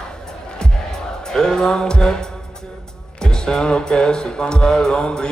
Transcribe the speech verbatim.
El ángel que se enloquece cuando al hombre